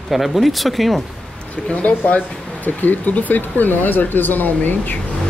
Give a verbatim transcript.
Cara, é bonito isso aqui, hein, mano. Isso aqui é um downpipe. Isso aqui tudo feito por nós, artesanalmente.